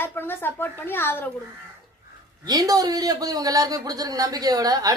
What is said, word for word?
Share பண்ணுங்க, support பண்ணி ஆதரவு கொடுங்க. இந்த ஒரு வீடியோ பத்தி உங்க எல்லாருக்குமே பிடிச்சிருக்கு நம்பிக்கையோட